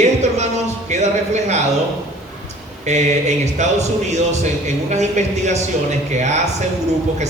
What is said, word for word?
Esto, hermanos, queda reflejado eh, en Estados Unidos en, en unas investigaciones que hace un grupo que se